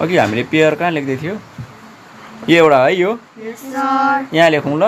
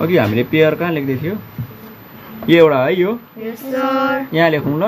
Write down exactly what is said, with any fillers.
अघि हामीले पेयर कहाँ लेख्दै थियो यो एउटा है यो यहाँ लेखौँ ल